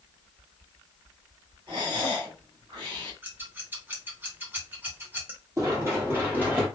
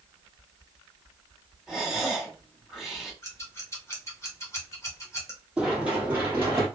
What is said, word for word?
(no speech)